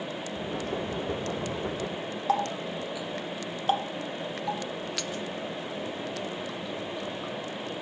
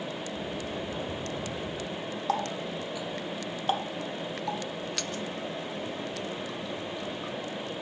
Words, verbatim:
(no speech)